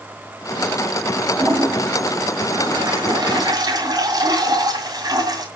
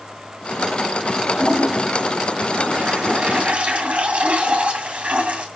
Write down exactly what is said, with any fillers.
(no speech)